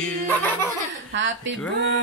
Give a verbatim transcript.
you. Happy birthday.